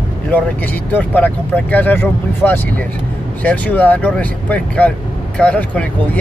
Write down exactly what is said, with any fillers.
Los requisitos para comprar casas son muy fáciles. Ser ciudadano, pues, casas con el gobierno.